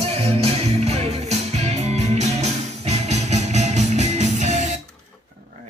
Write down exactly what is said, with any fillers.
(no speech)